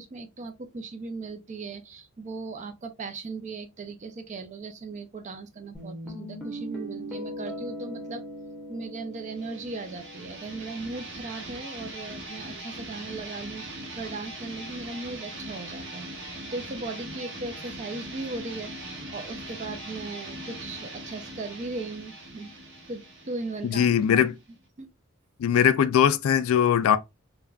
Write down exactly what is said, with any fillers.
उसमें एक तो आपको खुशी भी मिलती है, वो आपका पैशन भी है एक तरीके से कह लो। जैसे मेरे को डांस करना बहुत पसंद है, खुशी भी मिलती है, मैं करती हूँ तो मतलब मेरे अंदर एनर्जी आ जाती है। अगर मेरा मूड ख़राब है और मैं अच्छा सा गाना लगा लूँ पर डांस करने की, मेरा मूड अच्छा हो जाता है। तो इससे बॉडी की एक तो एक्सरसाइज भी हो रही है और उसके बाद मैं कुछ अच्छा कर भी रही हूँ, तो टू इन वन जी काम हो मेरे जाता है। जी मेरे कुछ दोस्त हैं जो